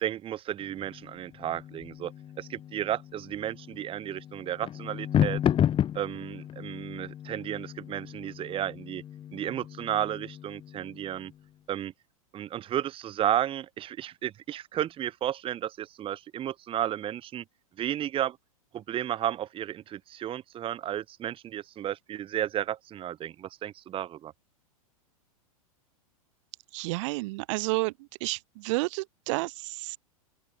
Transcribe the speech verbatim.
Denkmuster, die die Menschen an den Tag legen. So, es gibt die Rat also die Menschen, die eher in die Richtung der Rationalität ähm, ähm, tendieren. Es gibt Menschen, die so eher in die in die emotionale Richtung tendieren. Ähm, und, und würdest du sagen, ich, ich, ich könnte mir vorstellen, dass jetzt zum Beispiel emotionale Menschen weniger Probleme haben, auf ihre Intuition zu hören, als Menschen, die jetzt zum Beispiel sehr, sehr rational denken. Was denkst du darüber? Jein, also ich würde das